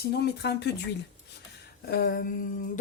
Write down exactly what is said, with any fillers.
Sinon, on mettra un peu d'huile. Euh,